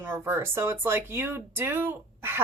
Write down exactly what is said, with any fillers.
in reverse. So it's like you do